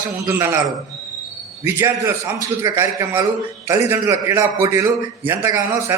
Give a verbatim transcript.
ఉంటుందన్నారు. విద్యార్థుల సాంస్కృతిక కార్యక్రమాలు, తల్లిదండ్రుల క్రీడా పోటీలు ఎంతగానో